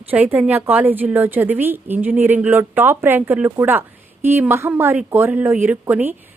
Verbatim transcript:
చైతన్య కాలేజీల్లో చదివి ఇంజనీరింగ్లో టాప్ ర్యాంకర్లు కూడా ఈ మహమ్మారి కోరల్లో ఇరుక్కొని